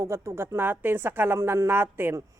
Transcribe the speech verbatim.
ugat-ugat natin, sa kalamnan natin.